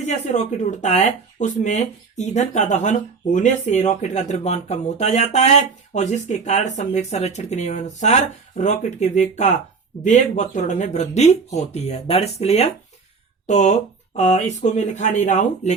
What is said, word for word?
जैसे रॉकेट उड़ता है उसमें ईंधन का दहन होने से रॉकेट का द्रव्यमान कम होता जाता है और जिसके कारण संवेग संरक्षण के नियमानुसार रॉकेट के वेग का वेग व त्वरण में वृद्धि होती है। That is clear. तो इसको मैं लिखा नहीं रहा हूं।